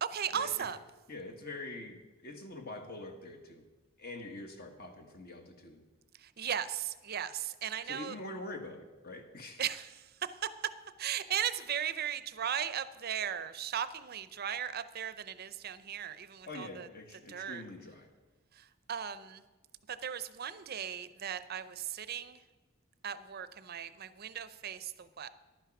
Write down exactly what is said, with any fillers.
Okay, awesome. Yeah, it's very, it's a little bipolar up there too. And your ears start popping from the altitude. Yes, yes. And I know... So even more to worry about it, right? And it's very, very dry up there. Shockingly drier up there than it is down here, even with oh, all yeah, the, ex- the dirt. Extremely dry. Um, but there was one day that I was sitting at work and my, my window faced the west.